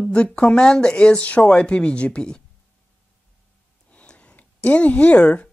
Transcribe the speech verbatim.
The command is show I P v G P. In here,